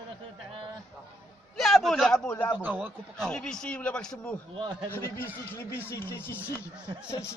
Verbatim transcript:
لعبوا لعبوا لعبوا خلي بيسي ولا ماك سموه خلي بيسي خلي بيسي